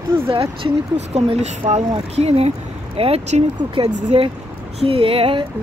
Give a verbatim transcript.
Os étnicos, como eles falam aqui, né? Étnico quer dizer que é